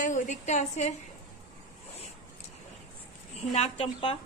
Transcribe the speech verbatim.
ওই দিকটা আছে নাগ চম্পা।